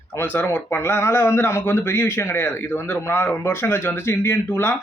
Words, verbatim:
கமல் சாரும் ஒர்க் பண்ணல. அதனால் வந்து நமக்கு வந்து பெரிய விஷயம் கிடையாது. இது வந்து ரொம்ப நாள் ரொம்ப வருஷம் கழிச்சு வந்துச்சு. இந்தியன் டூலாம்